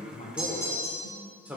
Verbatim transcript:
my door.